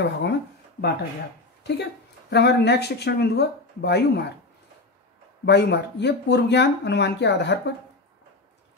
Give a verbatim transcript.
भागों में बांटा गया। ठीक है, फिर हमारा नेक्स्ट शिक्षण बिंदु है वायुमार्ग। वायुमार्ग ये पूर्व ज्ञान अनुमान के आधार पर